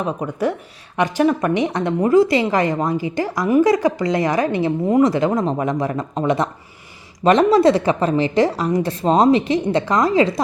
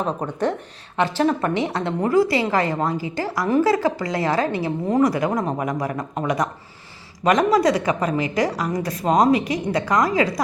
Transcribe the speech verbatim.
கொடுத்து அர்ச்சனை பண்ணி அந்த முழு தேங்காயை வாங்கிட்டு அங்கே இருக்க பிள்ளையாரை நீங்கள் மூணு தடவை நம்ம வலம் வரணும். அவ்வளோதான். வலம் வந்ததுக்கப்புறமேட்டு அந்த சுவாமிக்கு இந்த காய் எடுத்து